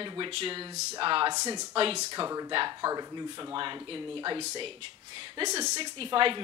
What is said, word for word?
which is uh, since ice covered that part of Newfoundland in the Ice Age. This is sixty-five